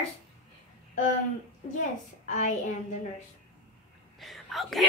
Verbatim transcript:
Um, yes, I am the nurse. Okay.